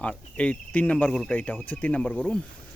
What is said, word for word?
আর এই তিন নাম্বার গরুটা, এটা হচ্ছে তিন নাম্বার গরু।